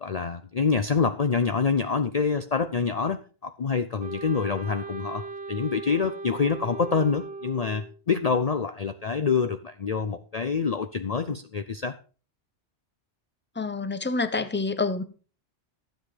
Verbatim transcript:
gọi là, những cái nhà sáng lập á, nhỏ nhỏ, nhỏ nhỏ, những cái startup nhỏ nhỏ đó, họ cũng hay cần những cái người đồng hành cùng họ. Thì những vị trí đó nhiều khi nó còn hông có tên nữa, nhưng mà biết đâu nó lại là cái đưa được bạn vô một cái lộ trình mới trong sự nghiệp thì sao? Ờ, nói chung là tại vì ừ.